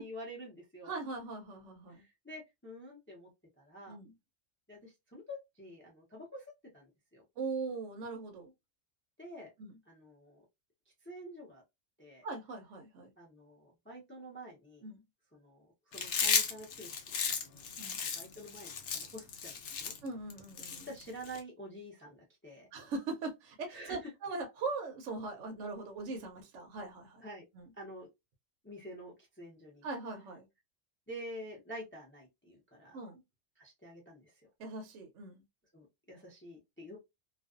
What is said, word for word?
言われるんですよ。はいはいはいはいはいはい。で、ふーんって思ってたら、うん。で、私その時、あの、タバコ吸ってたんですよ。おお、なるほど。で、うん。あの、喫煙所があって、はいはいはいはい。あの、バイトの前に、うん。そのその会社の上司、バイトの前にタバコ吸ってたんですね。うんうんうんうんそしたらうん。知らないおじいさんが来てえ、それ、ごめんなさい、ほんそう、はい、あ、なるほど、おじいさんが来た。はいはいはい。はい、うん。あの、店の喫煙所に。はいはいはい。で、ライターないって言うから、うん。貸してあげたんですよ。優しい。うん。そう、優しいってよ